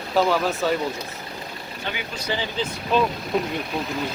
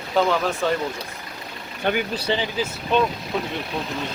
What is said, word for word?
tamamen sahip olacağız. Tabii bu sene bir de spor kulübü kurdunuz.